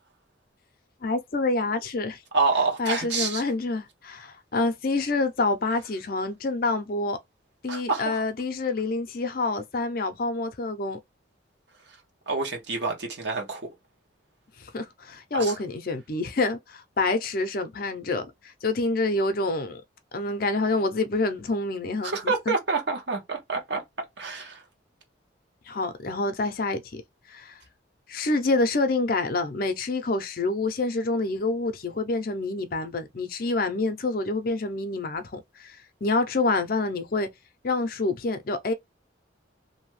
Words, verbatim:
S 的牙齿哦哦，白对不起。齿者慢者。呃，C 是早八起床震荡波，D 呃 D 是零零七号三秒泡沫特工。啊，我选 D 吧，D 听起来很酷。要我肯定选 B，白齿审判者，就听着有种嗯，感觉好像我自己不是很聪明的样子。好，然后再下一题。世界的设定改了，每吃一口食物，现实中的一个物体会变成迷你版本。你吃一碗面，厕所就会变成迷你马桶。你要吃晚饭了，你会让薯片就 A